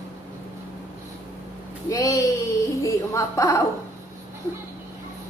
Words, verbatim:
Yay! Umapaw!